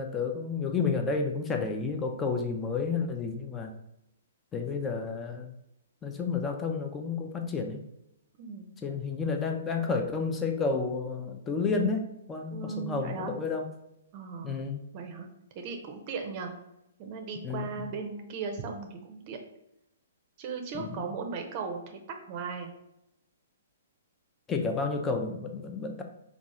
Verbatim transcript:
tớ cũng nhiều khi mình ở đây mình cũng chả để ý có cầu gì mới hay là gì, nhưng mà thấy bây giờ nói chung là giao thông nó cũng cũng phát triển ấy. Ừ. Trên hình như là đang đang khởi công xây cầu Tứ Liên đấy, qua, qua sông Ừ, vậy Hồng, hả? cậu biết không? Ờ, Ừ. vậy hả? Thế thì cũng tiện nhờ. Nếu mà đi Ừ. qua bên kia sông thì cũng tiện. Chứ Ừ. trước có mỗi mấy cầu thấy tắc hoài. Kể cả bao nhiêu cầu vẫn vẫn vẫn tắc.